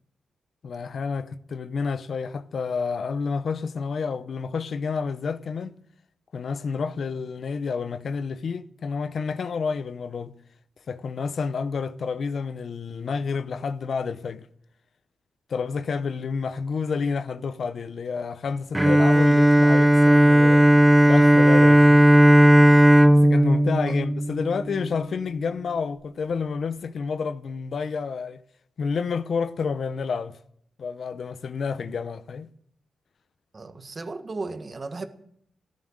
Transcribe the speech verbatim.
لا أحيانا كنت مدمنها شوية حتى قبل ما أخش ثانوية أو قبل ما أخش الجامعة بالذات كمان. كنا مثلا نروح للنادي أو المكان اللي فيه، كان هو كان مكان قريب المرة دي. فكنا مثلا نأجر الترابيزة من المغرب لحد بعد الفجر. الترابيزة كانت اللي محجوزة لينا احنا الدفعة دي، اللي هي خمسة ستة يلعبوا، اللي يطلع يكسب ولف دايرة. بس كانت ممتعة جدا. بس دلوقتي مش عارفين نتجمع، وكنت قبل لما بنمسك المضرب بنضيع يعني، بنلم الكورة أكتر ما بنلعب بعد ما سيبناها في الجامعة الحقيقة. آه، بس برضو يعني انا بحب